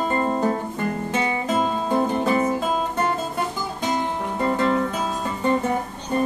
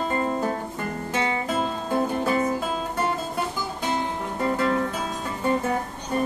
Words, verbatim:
(no speech)